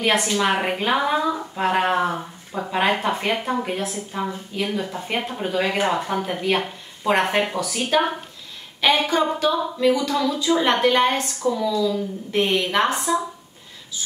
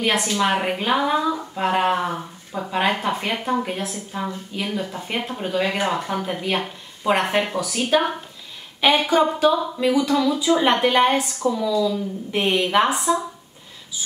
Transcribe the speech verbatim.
Un día así más arreglada para, pues para esta fiesta, aunque ya se están yendo estas fiestas, pero todavía queda bastantes días por hacer cositas. Es crop top, me gusta mucho, la tela es como de gasa,